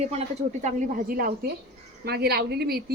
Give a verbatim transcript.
ते पण आता छोटी चांगली भाजी लावते. मागे लावलेली मेथी